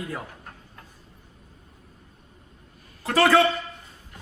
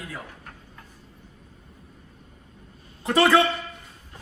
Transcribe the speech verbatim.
ทีเดียวขอโทษครับ